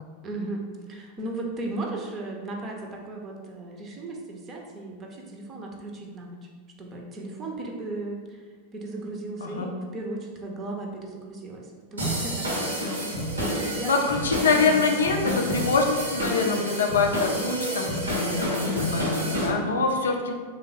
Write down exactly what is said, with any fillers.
Мгм. Ну вот ты можешь, э, набраться такой вот, э, решимости взять и вообще телефон отключить на ночь, чтобы телефон переп э, перезагрузился и, Ага. в первую очередь, твоя голова перезагрузилась. Ты можешь себе такое позволить сделать? Отключить, наверно, нет. Тревожности, наверно, мне добавило. Лучше там, но всё-таки